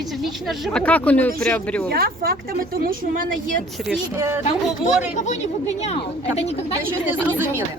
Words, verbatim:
Лично живу. А как он ее приобрел? Я фактами, тому що в мене є ці договори. Никого не выгонял. Это никогда не зрозуміли.